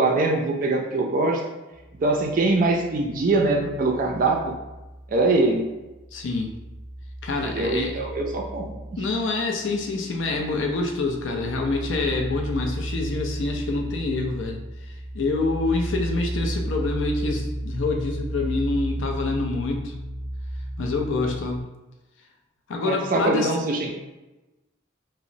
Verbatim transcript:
lá mesmo, vou pegar porque eu gosto. Então, assim, quem mais pedia, né, pelo cardápio era ele. Sim. Cara, é, é- Eu, eu só como. não é, sim, sim, sim, mas é, go- é gostoso, cara. Realmente é, é bom demais. Sushizinho assim, acho que não tem erro, velho. Eu, infelizmente, tenho esse problema aí que esse rodízio pra mim não tá valendo muito, mas eu gosto, ó. Mas Agora, você sabe lá fazer não, desse. sushi?